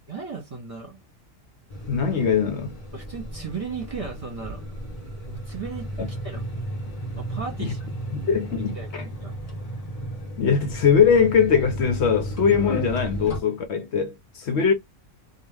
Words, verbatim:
嫌やそんなの。何が嫌なの？普通に潰れに行くやんそんなの。潰れに行きたいの。パーティーしみたいな。いや、潰れに行くっていうか、普通にさ、そういうもんじゃないの、同窓会って。潰れる